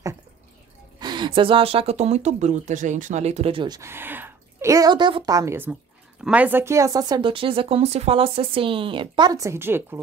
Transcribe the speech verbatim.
Vocês vão achar que eu tô muito bruta, gente, na leitura de hoje. E eu devo estar mesmo. Mas aqui a sacerdotisa é como se falasse assim, para de ser ridículo.